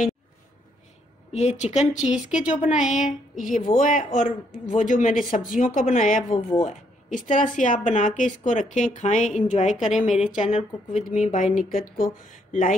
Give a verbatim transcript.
ये चिकन चीज़ के जो बनाए हैं ये वो है, और वो जो मैंने सब्जियों का बनाया है वो वो है। इस तरह से आप बना के इसको रखें, खाएं, इंजॉय करें। मेरे channel cook with me bye Nikhat को लाइक